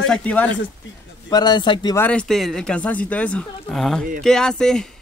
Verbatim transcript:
Desactivar, para desactivar este, el cansancio y todo eso. Ajá. ¿Qué hace